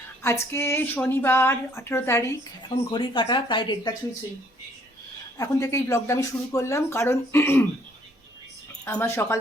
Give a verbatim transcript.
আজকে শনিবার আঠেরো তারিখ, এখন ঘড়ির কাঁটা প্রায় দেড়টা ছুঁয়েছে। এখন থেকে এই ব্লগটা আমি শুরু করলাম, কারণ আমার সকাল